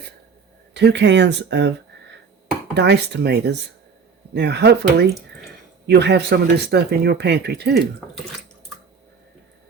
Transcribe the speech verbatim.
two cans of diced tomatoes. Now hopefully you'll have some of this stuff in your pantry too.